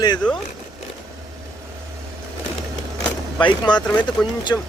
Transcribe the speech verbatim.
లేదు. బైక్ మాత్రమైతే కొంచెం